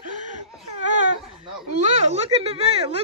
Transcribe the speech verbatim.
Look, look in the bed. Look.